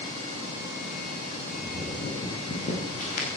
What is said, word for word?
(no speech)